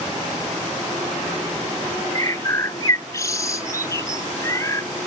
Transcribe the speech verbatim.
(no speech)